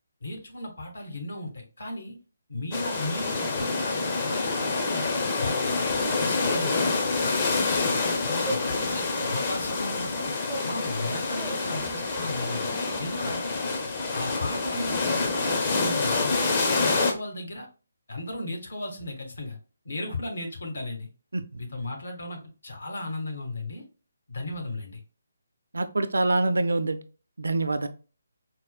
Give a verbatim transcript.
నేర్చుకున్న పాఠాలు ఎన్నో ఉంటాయి. కానీ మీరు వాళ్ళ దగ్గర అందరూ నేర్చుకోవాల్సిందే ఖచ్చితంగా. నేను కూడా నేర్చుకుంటానండి. మీతో మాట్లాడడం నాకు చాలా ఆనందంగా ఉందండి. ధన్యవాదములండి. నాకు కూడా చాలా ఆనందంగా ఉందండి. ధన్యవాదాలు.